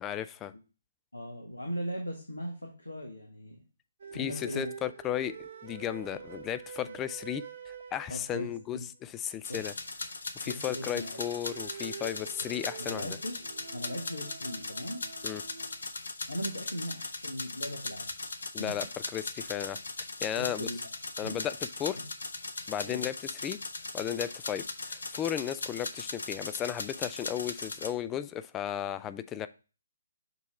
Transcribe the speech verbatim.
عارفها. اه، وعاملة لعبة اسمها فار كراي يعني. في أنا سلسلة فار كراي دي جامدة، لعبت فار كراي ثري، فار كراي أحسن ثري. جزء في السلسلة. وفي فار كراي فور وفي فايف، بس ثري أحسن أنا واحدة. لعبت أنا لعبت ثري، تمام. مم. أنا متأكد إنها أحسن لعبة في العالم. لا لا، فار كراي ثري فعلا أحسن. يعني أنا أقسم بص، بالله. أنا بدأت بفور، بعدين لعبت ثري، بعدين لعبت فايف. فور الناس كلها بتشتم فيها، بس أنا حبيتها عشان أول أول جزء، فحبيت اللعبة.